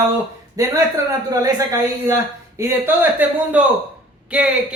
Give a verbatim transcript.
de nuestra naturaleza caída y de todo este mundo que, que